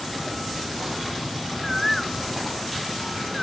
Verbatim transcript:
(no speech)